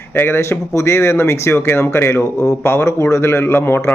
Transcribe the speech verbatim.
ഏകദേശം ഇപ്പോൾ പുതിയ വരുന്ന മിക്സിയൊക്കെ നമുക്കറിയാലോ പവർ കൂടുതലുള്ള മോട്ടറാണ്